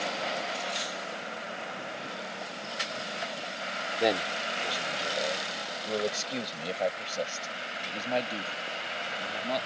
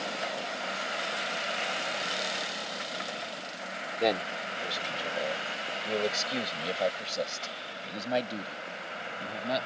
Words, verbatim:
Then, President Javert, you will excuse me if I persist. It is my duty. You have not